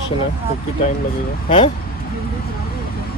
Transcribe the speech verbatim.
है, क्योंकि टाइम लगेगा। हैं